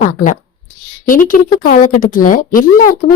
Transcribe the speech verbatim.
பார்க்கலாம். இன்னைக்கு இருக்க காலகட்டத்துல எல்லாருக்குமே